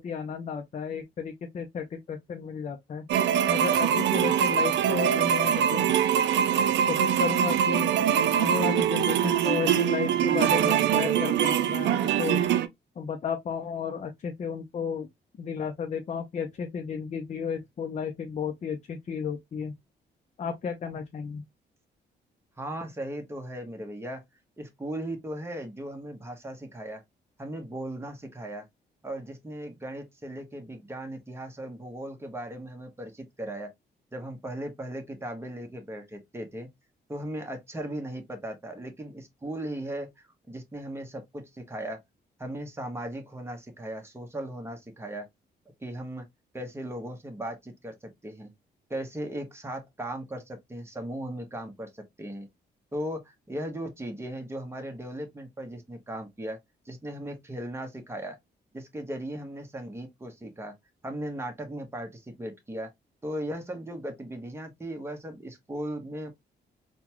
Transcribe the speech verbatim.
ही आनंद आता है, एक तरीके से सैटिस्फैक्शन मिल जाता है। अगर अभी जो है लाइफ में कोशिश करूँगा कि आने वाली जनरेशन को ऐसी लाइफ के बारे में बता पाऊँ और अच्छे से उनको दिलासा दे पाऊँ कि अच्छे से ज़िंदगी जियो, स्कूल लाइफ एक बहुत ही अच्छी चीज़ होती है। आप क्या कहना चाहेंगे? हाँ, सही तो है मेरे भैया। स्कूल ही तो है जो हमें भाषा सिखाया, हमें बोलना सिखाया, और जिसने गणित से लेके विज्ञान, इतिहास और भूगोल के बारे में हमें परिचित कराया। जब हम पहले पहले किताबें लेके बैठते थे तो हमें अक्षर भी नहीं पता था, लेकिन स्कूल ही है जिसने हमें सब कुछ सिखाया। हमें सामाजिक होना सिखाया, सोशल होना सिखाया, कि हम कैसे लोगों से बातचीत कर सकते हैं, कैसे एक साथ काम कर सकते हैं, समूह में काम कर सकते हैं। तो यह जो चीजें हैं जो हमारे डेवलपमेंट पर जिसने काम किया, जिसने हमें खेलना सिखाया, जिसके जरिए हमने संगीत को सीखा, हमने नाटक में पार्टिसिपेट किया, तो यह सब जो गतिविधियां थी वह सब स्कूल में